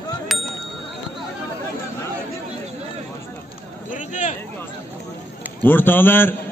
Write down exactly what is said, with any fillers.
O'rtoqlar